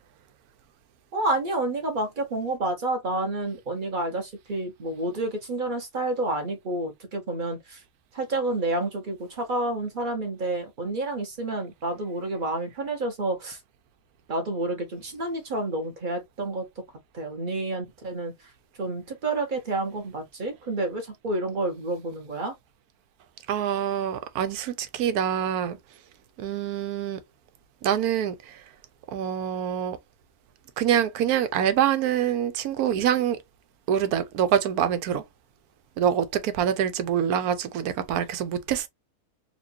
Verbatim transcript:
어, 아니, 언니가 맞게 본 거 맞아. 나는 언니가 알다시피 뭐 모두에게 친절한 스타일도 아니고 어떻게 보면 살짝은 내향적이고 차가운 사람인데 언니랑 있으면 나도 모르게 마음이 편해져서 나도 모르게 좀 친언니처럼 너무 대했던 것도 같아. 언니한테는 좀 특별하게 대한 건 맞지? 근데 왜 자꾸 이런 걸 물어보는 거야? 아, 아니, 솔직히 나, 음, 나는, 어, 그냥, 그냥 알바하는 친구 이상으로 나, 너가 좀 마음에 들어. 너가 어떻게 받아들일지 몰라가지고 내가 말을 계속 못했어.